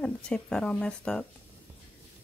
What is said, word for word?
And the tape got all messed up.